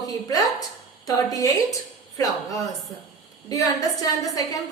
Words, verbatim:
he plucked thirty-eight flowers. Do you understand the second